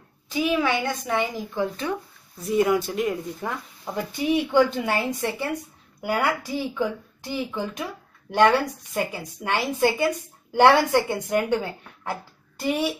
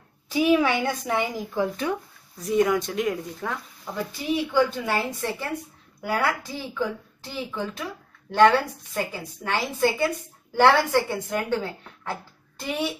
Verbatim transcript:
t minus nine equal to zero னு சொல்லி எழுதிக்கலாம். அப்ப t equal to nine seconds இல்லனா t equal t equal to eleven seconds. nine seconds eleven seconds ரெண்டுமே. at t